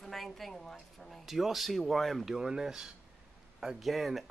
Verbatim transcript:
the main thing in life for me. Do y'all see why I'm doing this? Again,